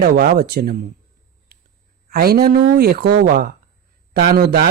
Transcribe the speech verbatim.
రెండవ వచనము. అయినను యెహోవా తాను